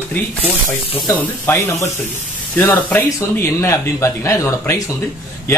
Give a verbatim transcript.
Three four five மொத்தம் வந்து five numbers இருக்கு. இதனோட பிரைஸ் வந்து என்ன அப்படின்னு பாத்தீங்கன்னா இதனோட பிரைஸ் வந்து